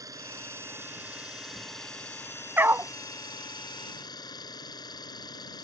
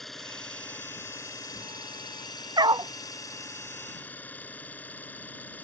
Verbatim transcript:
(no speech)